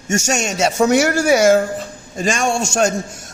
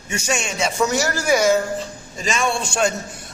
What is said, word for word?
You're saying that from here to there, and now all of a sudden,